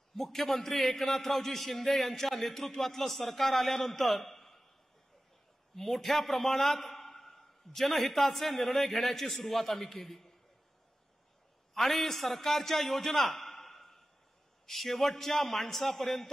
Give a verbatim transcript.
मुख्यमंत्री एकनाथरावजी शिंदे यांच्या नेतृत्वातलं सरकार आल्यानंतर मोठ्या प्रमाणात जनहिताचे निर्णय घेण्याची सुरुवात आम्ही केली आणि सरकारच्या योजना शेवटच्या माणसापर्यंत